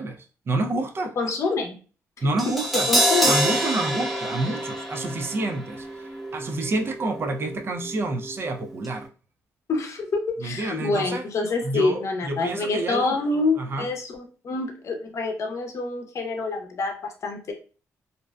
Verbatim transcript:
No nos gusta. Consumen. No nos gusta. Nos gusta, nos gusta. A muchos. A suficientes. A suficientes como para que esta canción sea popular. ¿Me entiendes? Bueno, entonces, entonces sí, yo, no, nada. El reggaetón es un, un, el reggaetón es un género, la verdad, bastante